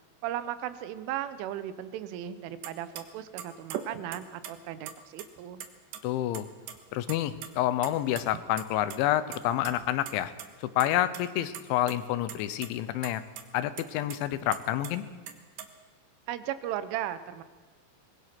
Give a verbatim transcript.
Pola makan seimbang jauh lebih penting sih daripada fokus ke satu makanan atau tren detox itu. Tuh. Terus nih, kalau mau membiasakan keluarga, terutama anak-anak ya, supaya kritis soal info nutrisi di internet, ada tips yang bisa diterapkan mungkin? Ajak keluarga, termasuk